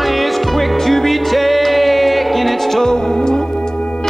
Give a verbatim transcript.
is quick to be taking its toll.